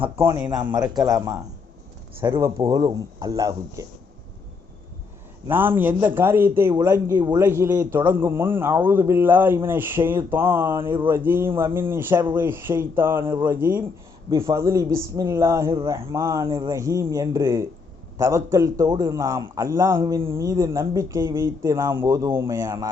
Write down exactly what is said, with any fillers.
ஹக்கோனை நாம் மறக்கலாமா? சர்வ புகழும் அல்லாஹுக்கே. நாம் எந்த காரியத்தை உலகி உலகிலே தொடங்கும் முன் அஊது பில்லாஹி மினஷ் ஷைத்தானிர் ரஜீம் வ மின் ஷர்ரிஷ் ஷைத்தானிர் ரஜீம் பிஃபத்லி பிஸ்மில்லாஹிர் ரஹ்மானிர் ரஹீம் என்று தவக்கல்தோடு நாம் அல்லாஹுவின் மீது நம்பிக்கை வைத்து நாம் ஓதுவோமேயானால்